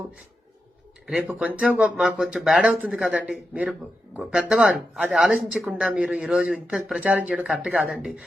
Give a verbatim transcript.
రేపు కొంచెం మాకు కొంచెం బ్యాడ్ అవుతుంది కదండి. మీరు పెద్దవారు, అది ఆలోచించకుండా మీరు ఈరోజు ఇంత ప్రచారం చేయడం కరెక్ట్ కాదండి.